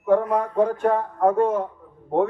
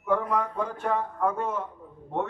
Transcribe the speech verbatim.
ಕೊರಮ ಕೊರಚ ಹಾಗೂ